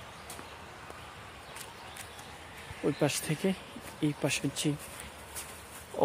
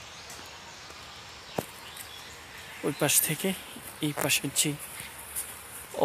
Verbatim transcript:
ওই পাশ থেকে এই পাশে হচ্ছে